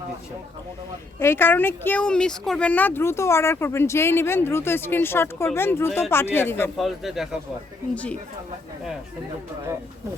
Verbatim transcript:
এই কারণে কেউ মিস করবেন না, দ্রুত অর্ডার করবেন, যেই নেবেন দ্রুত স্ক্রিনশট করবেন, দ্রুত পাঠিয়ে দিবেন। জি।